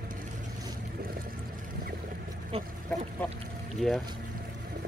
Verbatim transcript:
Yeah.